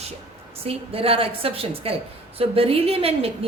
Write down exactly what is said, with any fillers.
See, there are exceptions, correct. So beryllium and magnesium